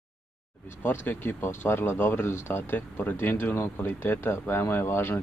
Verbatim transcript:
Da bi sportska ekipa ostvarila dobre rezultate, pored individualnog kvaliteta veoma je važno